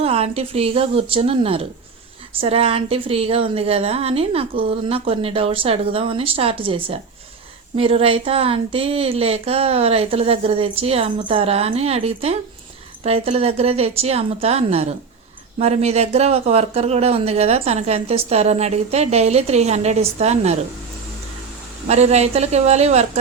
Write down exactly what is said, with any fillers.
Aunty ఫ్రీగా కూర్చొని ఉన్నారు. సరే ఆంటీ ఫ్రీగా ఉంది కదా అని నాకు ఉన్న కొన్ని డౌట్స్ అడుగుదామని స్టార్ట్ చేశా. మీరు రైతా ఆంటీ లేక రైతుల దగ్గర తెచ్చి అమ్ముతారా అని అడిగితే రైతుల దగ్గరే తెచ్చి అమ్ముతా అన్నారు. మరి మీ దగ్గర ఒక వర్కర్ కూడా ఉంది కదా, తనకు ఎంత ఇస్తారని అడిగితే డైలీ త్రీ హండ్రెడ్ ఇస్తా అన్నారు. మరి రైతులకు ఇవ్వాలి, వర్కర్